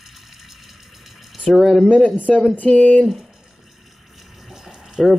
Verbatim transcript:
So we're at a minute and seventeen.